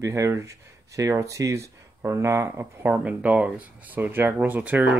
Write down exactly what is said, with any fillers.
behavior J R Ts are not apartment dogs. So Jack Russell Terriers